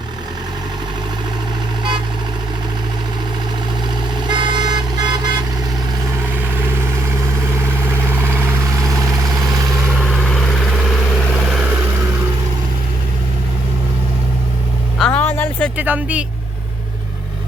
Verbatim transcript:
ആ നല്ല സെറ്റ് തന്തി.